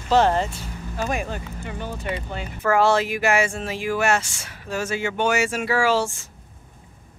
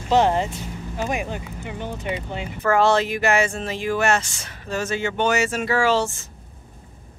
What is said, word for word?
But, oh wait, look, they're a military plane. For all you guys in the U S, those are your boys and girls.